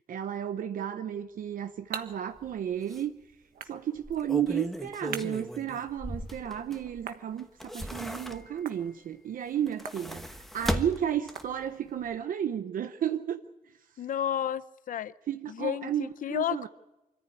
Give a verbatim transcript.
ela é obrigada meio que a se casar com ele. Só que, tipo, ninguém esperava, ele não esperava, ela não esperava, e eles acabam se apaixonando loucamente. E aí, minha filha, aí que a história fica melhor ainda. Nossa, fica, gente, é que louco.